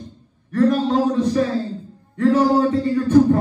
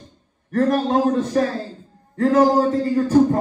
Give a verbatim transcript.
You're not lowering the shame. You're no longer thinking you're too